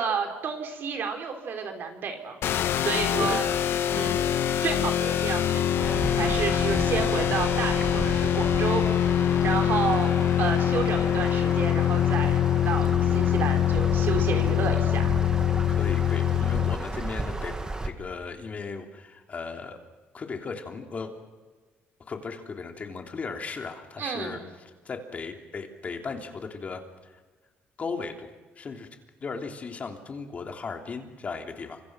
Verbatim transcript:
呃东西，然后又分了个南北嘛，所以说嗯最好的这样还是就是先回到大连或者是广州，然后呃休整一段时间，然后再到新西兰就休闲娱乐一下。可以可以，因为我们这边的北这个因为呃魁北克城呃。不不是魁北克，这个蒙特利尔市啊，它是在北、嗯、北北半球的这个高纬度，甚至有点类似于像中国的哈尔滨这样一个地方。